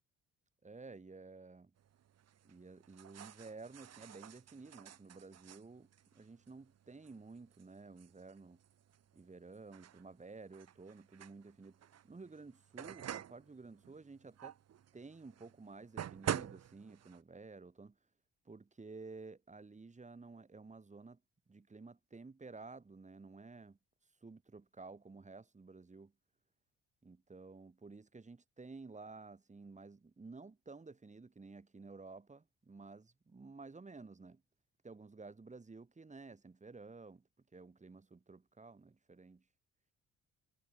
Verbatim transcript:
É, e, é, e, é- e o inverno, assim, é bem definido, né? Que no Brasil a gente não tem muito, né? O inverno e verão, e primavera, e outono, tudo muito definido. No Rio Grande do Sul, na parte do Rio Grande do Sul, a gente até tem um pouco mais definido, assim, a primavera, outono, porque ali já não é, é uma zona de clima temperado, né? Não é subtropical como o resto do Brasil. Então, por isso que a gente tem lá, assim, mais não tão definido que nem aqui na Europa, mas mais ou menos, né? Tem alguns lugares do Brasil que, né, é sempre verão, porque é um clima subtropical, né, diferente.